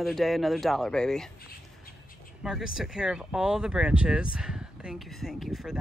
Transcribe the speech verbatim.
Another day, another dollar, baby. Marcus took care of all the branches. Thank you, thank you for that.